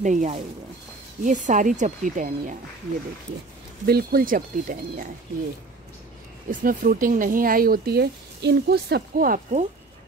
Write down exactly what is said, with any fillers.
नहीं आए हुए हैं। ये सारी चपटी टहनियाँ हैं, ये देखिए बिल्कुल चपटी टहनियाँ हैं, ये इसमें फ्रूटिंग नहीं आई होती है। इनको सबको आपको